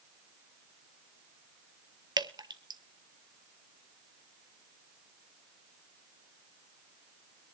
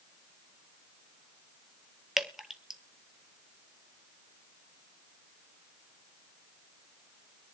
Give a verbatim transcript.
(no speech)